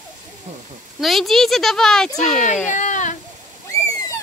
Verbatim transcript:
Ну идите давайте!